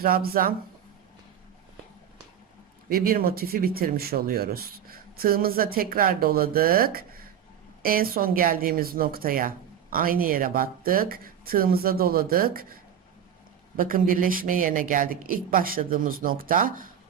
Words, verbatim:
trabzan ve bir motifi bitirmiş oluyoruz. Tığımıza tekrar doladık. En son geldiğimiz noktaya aynı yere battık. Tığımıza doladık. Bakın birleşme yerine geldik. İlk başladığımız nokta.